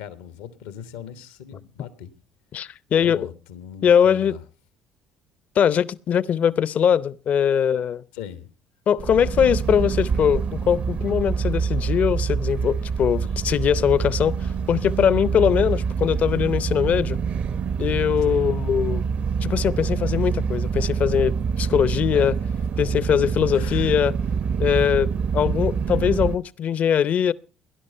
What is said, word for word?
Cara, no voto presencial nem seria bater. E aí, eu- Voto, e não aí hoje, tá. tá, já que, já que a gente vai pra esse lado, é, Sim. co- como é que foi isso pra você, tipo, em, qual, em que momento você decidiu, você desenvol... tipo, seguir essa vocação? Porque pra mim, pelo menos, tipo, quando eu tava ali no ensino médio, eu, tipo assim, eu pensei em fazer muita coisa. Eu pensei em fazer psicologia, pensei em fazer filosofia, é, algum, talvez algum tipo de engenharia.